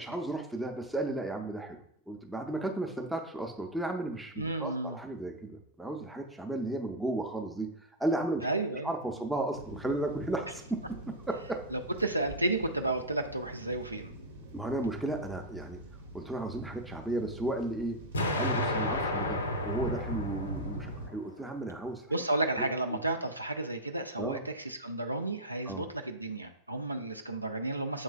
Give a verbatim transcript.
مش عاوز أروح في ده، بس قال لي: "لأ يا عم ده حلو." قُلت بعد ما كلت ما استمتعتش أصلًا، قُلت له: "يا عم أنا مش مش إمم، قاصد على إمم. حاجة زي كده، أنا عاوز الحاجات الشعبية اللي هي من جوّه خالص دي." قال لي: "يا عم أنا مش أيوه، مش أيوه. هاعرف أوصل لها أصلًا، خلّينا ناكل هنا أحسن." لو كنت سألتني كنت بقى قُلت لك تروح إزاي وفين. ما هو أنا المشكلة أنا يعني قُلت له: "عاوزين حاجات شعبية." بس هو قال لي إيه، قال لي: "بُص أنا ما أعرفش إلا ده، وهو ده حلو وشكله حلو." قُلت له: "يا عم أنا عاوز حاجة." بُص هاقول لك على حاجة، لمّا تعطل في حاجة زي كده، سواق آه، تاكسي إسكندراني آه. هيضبط لك الدنيا، هم الإسكندرانيين اللي هم